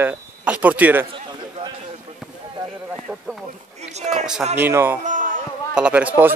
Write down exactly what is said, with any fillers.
al portiere. Sannino, palla per Esposito.